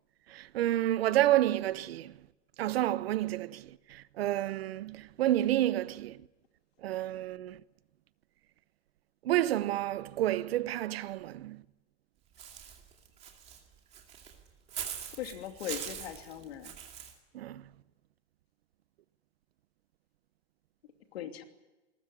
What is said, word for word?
嗯，我再问你一个题。啊，算了，我不问你这个题。嗯，问你另一个题。嗯，为什么鬼最怕敲门？为什么鬼最怕敲门？嗯，鬼敲